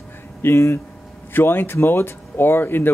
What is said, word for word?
in joint mode or in the